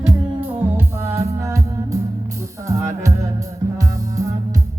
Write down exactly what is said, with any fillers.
(no speech)